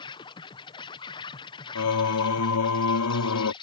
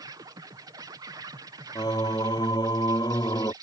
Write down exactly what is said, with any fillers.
Oh.